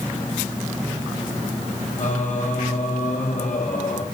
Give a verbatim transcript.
Uh,